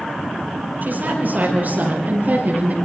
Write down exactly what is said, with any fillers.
She sat beside her son and fed him in the